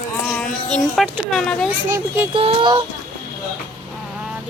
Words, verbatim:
వినపడుతున్నానా guys నీకు?